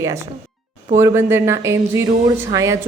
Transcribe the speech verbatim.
રહ્યા છે. પોરબંદરના એમજી રોડ, છાયા